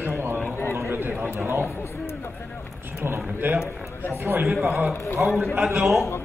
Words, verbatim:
en Angleterre. Surtout en Angleterre. Champion élevé par Raoul Adam.